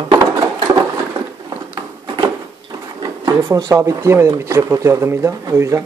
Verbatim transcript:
Telefonu sabitleyemedim bir tripod yardımıyla. O yüzden